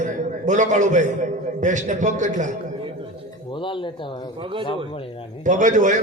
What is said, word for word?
બોલો કાળુભાઈ ભેંસ ને પગ કેટલા પગ જ હોય